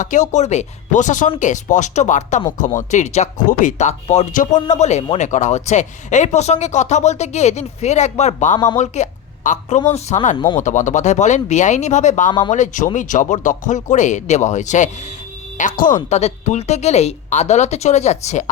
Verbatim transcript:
তাকেও করবে প্রশাসনকে স্পষ্ট বার্তা মুখ্যমন্ত্রীর, যা খুবই তাৎপর্যপূর্ণ বলে মনে করা হচ্ছে। এই প্রসঙ্গে কথা বলতে গিয়ে এদিন ফের একবার বাম আমলকে আক্রমণ শানান মমতা বন্দ্যোপাধ্যায়। বলেন, বেআইনিভাবে বাম আমলে জমি জবরদখল করে দেওয়া হয়েছে, এখন তাদের তুলতে গেলেই আদালতে চলে যাচ্ছে।